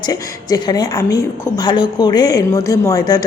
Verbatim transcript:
যেখানে আমি খুব ভালো করে এর মধ্যে ময়দা